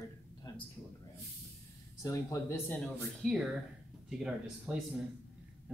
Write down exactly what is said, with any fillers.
times kilogram. So we plug this in over here to get our displacement.